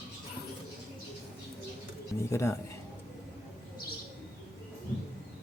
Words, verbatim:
นี้ก็ได้